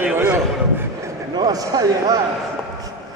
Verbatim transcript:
Digo yo, no vas a llegar.